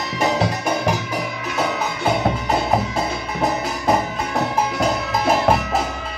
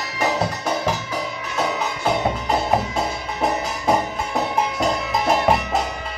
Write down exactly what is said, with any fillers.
(no speech)